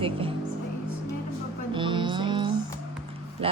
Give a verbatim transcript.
Sige. Size. Meron pa pa po yung size.